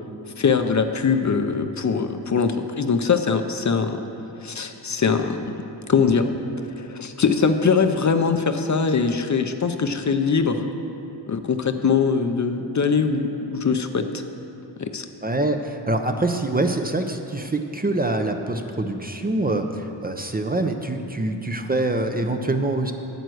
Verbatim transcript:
faire de la pub, heu, pour, heu, pour l'entreprise. Donc ça, c'est un c'est un c'est un comment dire? C'est ça me plairait vraiment de faire ça et je serais je pense que je serais libre, heu, concrètement, heu, de d'aller où je souhaite avec ça. Ouais, alors après si ouais, c'est c'est vrai que si tu fais que la la post-production, heu heu, c'est vrai, mais tu tu tu ferais, heu, éventuellement aussi